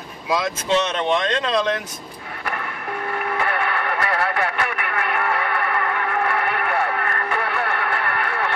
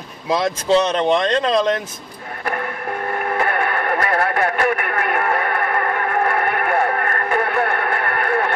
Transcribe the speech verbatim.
Mod Squad Hawaiian Islands.